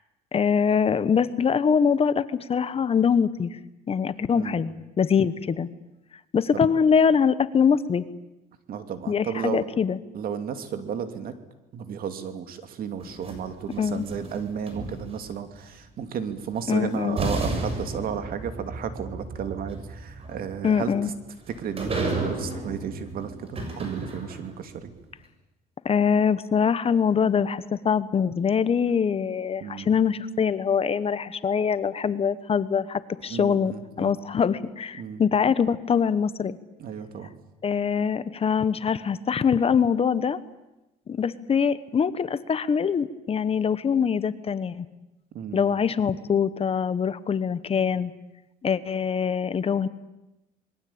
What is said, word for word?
آه بس لا، هو موضوع الأكل بصراحة عندهم لطيف، يعني أكلهم حلو مم. لذيذ كده. بس طب طبعا لا يعلى عن الأكل المصري، اه طبعا. دي طب حاجة لو أكيدة. لو الناس في البلد هناك ما بيهزروش، قافلين وشهم على طول، مثلا زي م- الألمان وكده، الناس اللي هو ممكن في م- مصر هنا م- أوقف حد أسأله على حاجة فضحكه وأنا بتكلم عادي. م- آه، هل م. تفتكري إن أنت تستحقي تعيشي في بلد كده كل اللي فيها مش مكشرين؟ آه بصراحة الموضوع ده بحسه صعب بالنسبة لي، آه، عشان مم. أنا شخصية اللي هو إيه مرحة شوية، لو بحب أتهزر حتى في مم. الشغل مم. أنا وأصحابي. مم. أنت عارف بقى الطبع المصري. أيوه طبعا. آه فمش عارفة هستحمل بقى الموضوع ده، بس ممكن أستحمل يعني لو في مميزات تانية، مم. لو عايشة مبسوطة بروح كل مكان، آه الجو